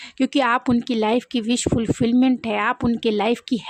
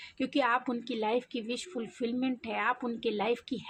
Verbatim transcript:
क्योंकि आप उनकी लाइफ की विश फुलफिलमेंट है, आप उनके लाइफ की